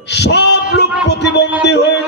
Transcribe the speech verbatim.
সব লোক প্রতিবন্ধী হয়ে